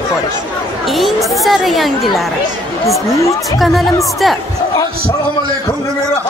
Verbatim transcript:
borish eng sara yangilari bizning YouTube kanalimizda. Assalomu alaykum.